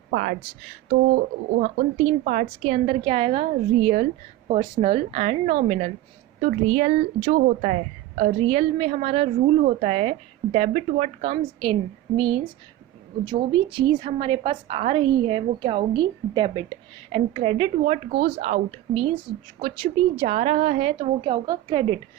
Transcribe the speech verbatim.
Parts. तो उन तीन पार्ट्स के अंदर क्या आएगा, रियल, पर्सनल एंड नॉमिनल। तो रियल जो होता है, रियल में हमारा रूल होता है debit what comes in, means जो भी चीज़ हमारे पास आ रही है वो क्या होगी, debit. And credit what goes out, means कुछ भी जा रहा है तो वो क्या होगा, क्रेडिट।